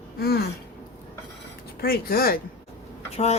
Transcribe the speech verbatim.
Mmm. It's pretty good. Try